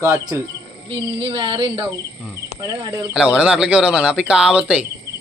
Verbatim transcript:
കാച്ചിൽ പിന്നെ വേറെ ഉണ്ടാവും. അല്ല ഓരോ നാട്ടിലേക്ക് ഓരോന്നാണ്. അപ്പൊ ഈ കാവത്തെ